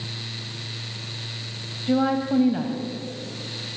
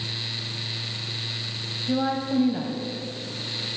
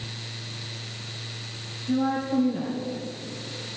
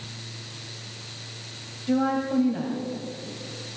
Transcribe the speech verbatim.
July twenty-ninth.